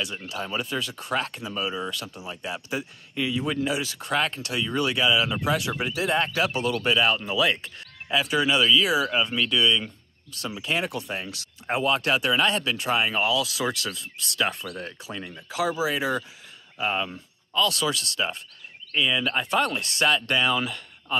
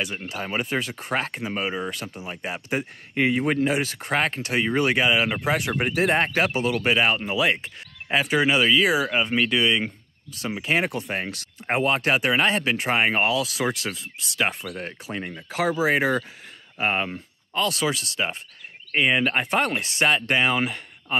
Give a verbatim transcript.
it in time? What if there's a crack in the motor or something like that? But that, you know, you wouldn't notice a crack until you really got it under pressure, but it did act up a little bit out in the lake. After another year of me doing some mechanical things, I walked out there and I had been trying all sorts of stuff with it, cleaning the carburetor, um, all sorts of stuff. And I finally sat down on